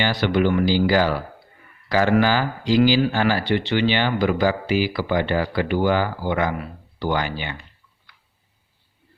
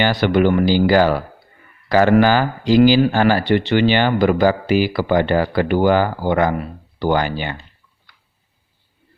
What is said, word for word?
sebelum meninggal, karena ingin anak cucunya berbakti kepada kedua orang tuanya.